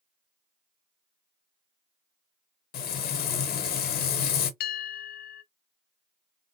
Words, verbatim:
(no speech)